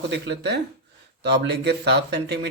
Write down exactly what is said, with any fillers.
को देख लेते हैं। तो आप लेंगे सात सेंटीमीटर